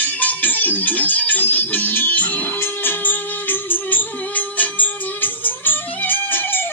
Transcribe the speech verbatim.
Kemudian ada bunyi bawah.